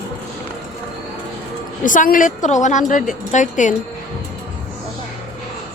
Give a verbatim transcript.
Isang litro, one hundred thirteen.